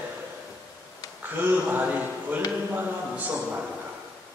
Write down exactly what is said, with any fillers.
그 말이 얼마나 무서운 말인가.